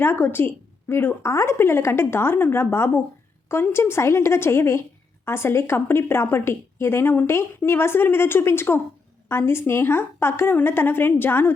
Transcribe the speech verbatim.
రాకొచ్చి, వీడు ఆడపిల్లల కంటే దారుణం రా బాబు, కొంచెం సైలెంట్గా చెయ్యవే, అసలే కంపెనీ ప్రాపర్టీ, ఏదైనా ఉంటే నీ వసువుల మీద చూపించుకో అంది స్నేహ పక్కన ఉన్న తన ఫ్రెండ్ జాను